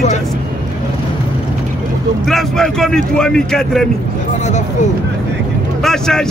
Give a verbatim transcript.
Transport comme il doit mi quatre mi. Pas charger.